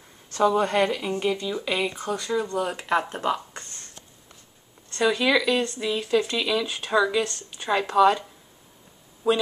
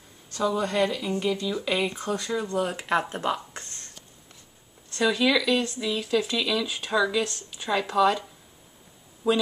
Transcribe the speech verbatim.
So I'll go ahead and give you a closer look at the box. So here is the fifty inch Targus tripod.